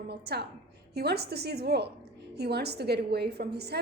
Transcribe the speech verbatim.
normal town. He wants to see the world. He wants to get away from his